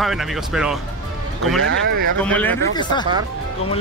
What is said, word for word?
saben, amigos, pero como ya, el, ya como el Enrique está, como el